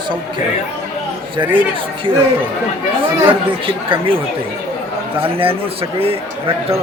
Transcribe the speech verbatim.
सौख्य आहे, शरीर सुखी होतं, शुगर देखील कमी होते, धान्याने सगळे रक्त